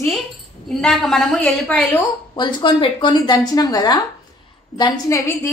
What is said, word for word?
ఇందాక మనము ఎల్లిపాయలు ఒలుచుకొని పెట్టుకొని దంచినాం కదా, దంచినవి